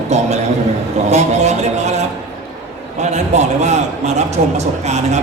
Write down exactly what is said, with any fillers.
กองมาแล้วใช่ไหมครับกองกองไม่ได้มาแล้วครับเพราะฉะนั้นบอกเลยว่ามารับชมประสบการณ์นะครับ